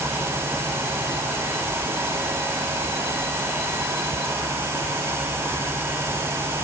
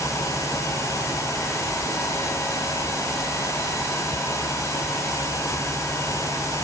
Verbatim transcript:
(no speech)